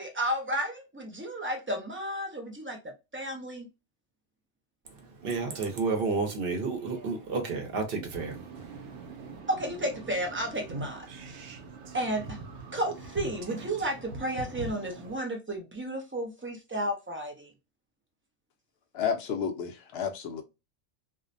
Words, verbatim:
All right. Would you like the mod or would you like the family? Man, I'll take whoever wants me. Who, who, who? Okay, I'll take the fam. Okay, you take the fam. I'll take the mod. And Coach C, would you like to pray us in on this wonderfully beautiful Freestyle Friday? Absolutely. Absolutely.